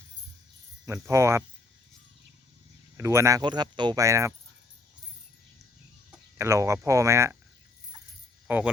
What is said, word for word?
เหมือนพ่อครับดูอนาคตครับโตไปนะครับจะหล่อกับพ่อไหมฮะพ่อก็